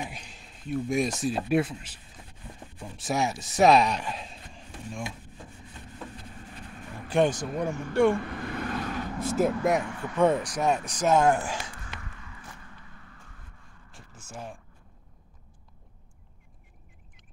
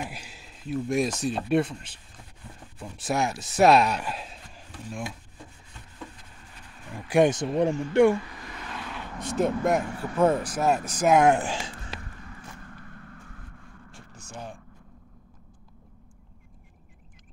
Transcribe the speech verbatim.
you'll be able to see the difference from side to side, you know. Okay, so what I'm gonna do, step back and compare it side to side. Check this out.